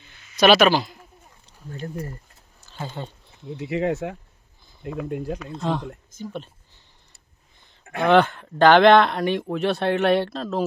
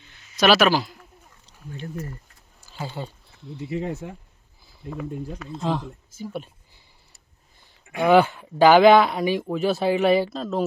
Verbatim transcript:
चला तर मग हाय हाय वो दिखेगा ऐसा एकदम डेंजर लेकिन सिंपल है सिंपल आहे. डाव्या आणि उजव्या साईडला एक ना डोंगर